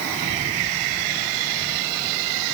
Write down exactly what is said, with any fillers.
(no speech)